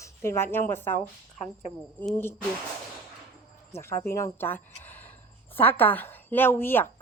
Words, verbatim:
เป็นวัดยังบ่เซาคันจมูกยิ่งยิกอยู่นะคะพี่น้องจ้าซักกะแล้วเวียก